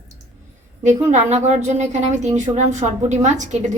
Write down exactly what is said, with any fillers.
দেখুন রান্না করার জন্য এখানে আমি তিনশো গ্রাম সরপুঁটি মাছ কেটে